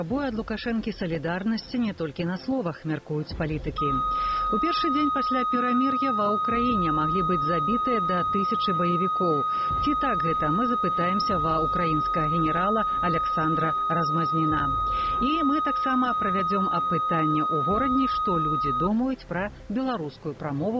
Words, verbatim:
Бо ад Лукашэнкі салідарнасці не толькі на словах, мяркуюць палітыкі. У першы дзень пасля перамір'я ва ўкраіне маглі быць забітыя да тысячы баевікоў. Ці так гэта, мы запытаемся ва украінскага генерала Александра Размазніна. І мы таксама правядзём апытанне ў горадні, што людзі думаюць пра беларускую прамову